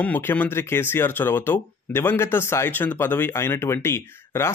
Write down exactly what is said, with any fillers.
ముఖ్యమంత్రి కేసీఆర్ చొరవతో దివంగత సాయిచంద్ పదవి అయినటువంటి